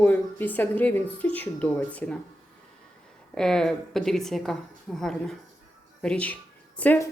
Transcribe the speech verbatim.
п'ятдесят гривень, це чудова ціна. Подивіться, яка гарна річ. Це